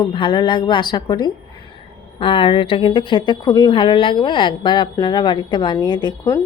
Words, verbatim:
খুব ভালো লাগবে আশা করি। আর এটা কিন্তু খেতে খুবই ভালো লাগবে, একবার আপনারা বাড়িতে বানিয়ে দেখুন।